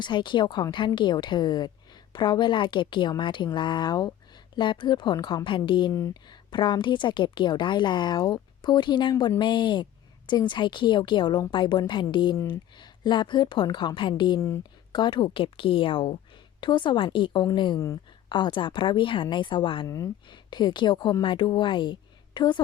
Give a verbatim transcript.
ใช้เคียวของท่านเกี่ยวเถิดเพราะเวลาเก็บเกี่ยวมาถึงแล้วและพืชผลของแผ่นดินพร้อมที่จะเก็บเกี่ยวได้แล้วผู้ที่นั่งบนเมฆจึงใช้เคียวเกี่ยวลงไปบนแผ่นดินและพืชผลของแผ่นดินก็ถูกเก็บเกี่ยวทูตสวรรค์อีกองค์หนึ่งออกจากพระวิหารในสวรรค์ถือเคียวคมมาด้วยทูต